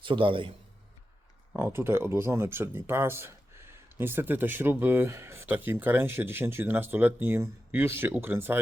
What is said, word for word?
Co dalej? O, tutaj odłożony przedni pas. Niestety te śruby w takim karensie dziesięcio-jedenastoletnim już się ukręcają.